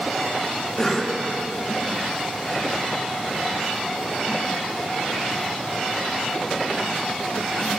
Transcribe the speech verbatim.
(no speech)